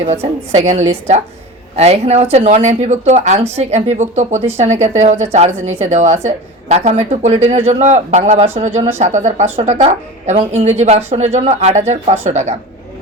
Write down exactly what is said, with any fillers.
পাচ্ছেন সেকেন্ড লিস্টটা। এখানে হচ্ছে নন এমপিভুক্ত আংশিক এমপিভুক্ত প্রতিষ্ঠানের ক্ষেত্রে হচ্ছে চার্জ নিচে দেওয়া আছে। ঢাকা মেট্রোপলিটনের জন্য বাংলা ভার্সনের জন্য সাত হাজার পাঁচশো টাকা এবং ইংরেজি ভার্সনের জন্য আট হাজার পাঁচশো টাকা।